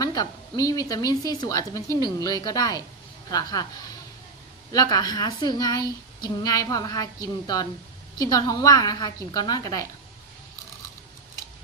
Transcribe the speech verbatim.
มันกับมีวิตามินซีสูงอาจจะเป็นที่หนึ่งเลยก็ได้ค่ะค่ะแล้วก็หาซื้อง่ายกินง่ายพอนะคะกินตอนกินตอนท้องว่างนะคะกินก่อนนอนก็ได้